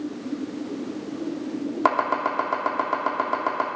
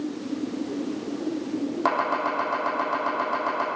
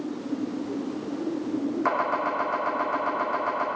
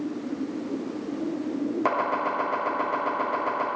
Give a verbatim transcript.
(no speech)